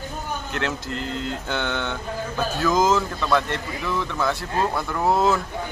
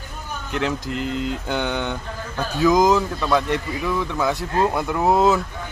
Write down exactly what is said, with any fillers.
kirim di uh, Madiun ke tempatnya ibu itu. Terima kasih Bu, matur nuwun.